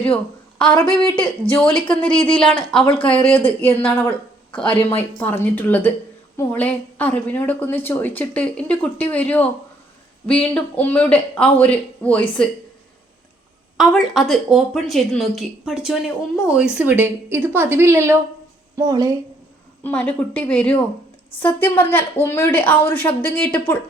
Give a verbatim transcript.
അറബി വീട്ടിൽ ജോലിക്കെന്ന രീതിയിലാണ് അവൾ കയറിയത് എന്നാണ് അവൾ കാര്യമായി പറഞ്ഞിട്ടുള്ളത്. മോളെ അറബിനോടൊക്കെ ഒന്ന് ചോദിച്ചിട്ട് എൻ്റെ കുട്ടി വരുമോ? വീണ്ടും ഉമ്മയുടെ ആ ഒരു വോയിസ്. അവൾ അത് ഓപ്പൺ ചെയ്ത് നോക്കി. പഠിച്ചോനെ ഉമ്മ വോയിസ് വിടെ, ഇത് പതിവില്ലല്ലോ. മോളെ ഉമ്മാൻ്റെ കുട്ടി വരുമോ? സത്യം പറഞ്ഞാൽ ഉമ്മയുടെ ആ ഒരു ശബ്ദം കേട്ടപ്പോൾ